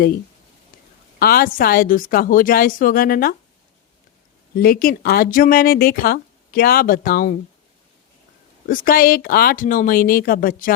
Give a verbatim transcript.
गई। आज शायद उसका हो जाए स्वगणना, लेकिन आज जो मैंने देखा क्या बताऊं। उसका एक आठ नौ महीने का बच्चा